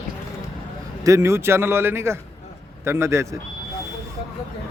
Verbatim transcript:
ते न्यूज चॅनलवाले नाही का, त्यांना द्यायचं.